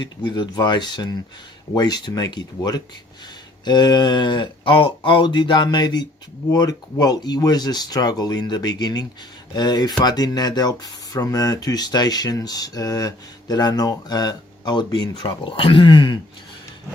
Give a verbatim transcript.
it with advice and ways to make it work. Uh, how, how did I made it work? Well, it was a struggle in the beginning. Uh, if I didn't have help from uh, two stations uh, that I know, uh, I would be in trouble.